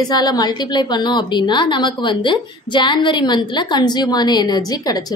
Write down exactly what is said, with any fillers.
டேஸால multiply பண்ணோம் அப்படின்னா நமக்கு வந்து ஜனவரி மந்த்ல கன்சியூம் ஆன எனர்ஜி கிடைச்சிரும்.